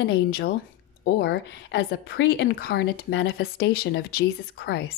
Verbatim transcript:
an angel, or as a pre-incarnate manifestation of Jesus Christ.